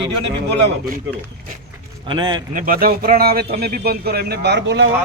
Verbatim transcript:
વિડિયોને બી બોલાવો બંધ કરો અને બધા ઉપરાણ આવે તમે બી બંધ કરો એમને બહાર બોલાવો